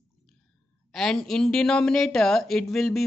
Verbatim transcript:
and in denominator it will be